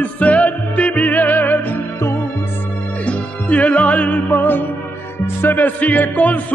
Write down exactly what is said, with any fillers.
sentimientos y el alma se me sigue con su